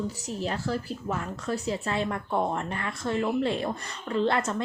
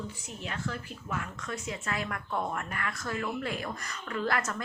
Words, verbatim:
เสียเคยผิดหวังเคยเสียใจมาก่อนนะคะเคยล้มเหลวหรืออาจจะไม่